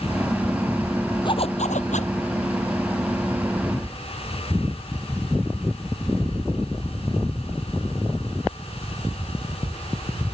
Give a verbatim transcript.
(no speech)